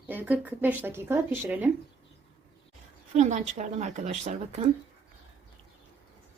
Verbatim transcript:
kırk kırk beş dakika pişirelim. Fırından çıkardım arkadaşlar, bakın.